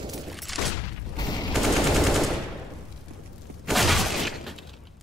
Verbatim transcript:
(no speech)